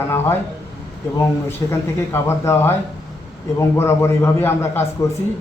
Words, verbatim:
আনা হয় এবং সেখান থেকে কাভার দেওয়া হয় এবং বরাবর এইভাবে আমরা কাজ করছি।